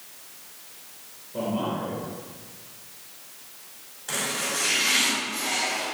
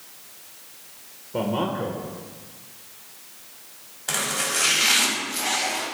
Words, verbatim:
Bamako.